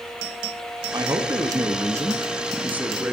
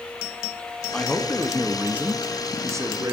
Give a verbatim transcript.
I hope there was no reason, he said.